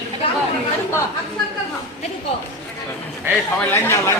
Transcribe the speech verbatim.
এই সবাই লাইন দাও লাইন